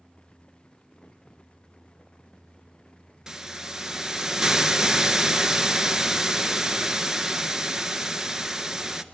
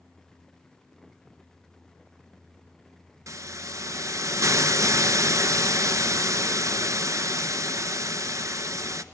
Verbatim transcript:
(no speech)